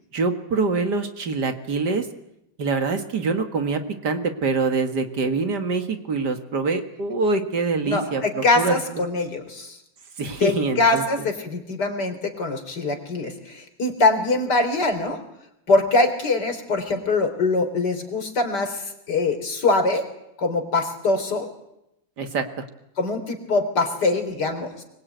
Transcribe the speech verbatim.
Yo probé los chilaquiles y la verdad es que yo no comía picante, pero desde que vine a México y los probé, uy, qué No, delicia, te procuras casas con ellos. sí, Te casas entonces definitivamente con los chilaquiles. Y también varía, ¿no? Porque hay quienes, por ejemplo, lo lo les gusta más, eh, suave, como pastoso Exacto. como un tipo pastel, digamos.